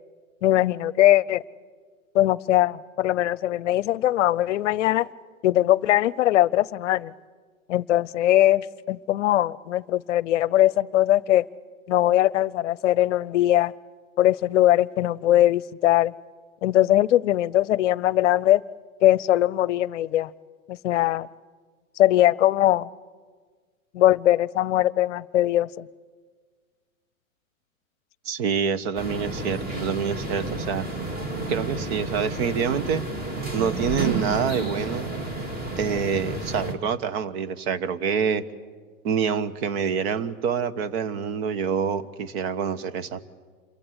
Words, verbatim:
me imagino que, pues, o sea, por lo menos si a mí me dicen que me voy a morir mañana, yo tengo planes para la otra semana. Entonces, es como me frustraría por esas cosas que no voy a alcanzar a hacer en un día, por esos lugares que no pude visitar. Entonces, el sufrimiento sería más grande que solo morirme y ya. O sea, sería como volver esa muerte más tediosa. Sí, eso también es cierto, eso también es cierto, o sea, creo que sí, o sea, definitivamente no tiene nada de bueno eh, saber cuándo te vas a morir, o sea, creo que ni aunque me dieran toda la plata del mundo, yo quisiera conocer esa